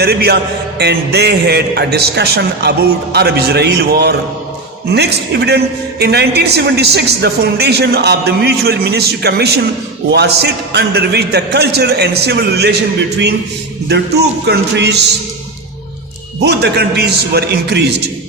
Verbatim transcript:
Arabia, and they had a discussion about Arab-Israel war. Next evidence, in nineteen seventy-six, the foundation of the Mutual Ministry Commission was set, under which the culture and civil relation between the two countries, both the countries were increased.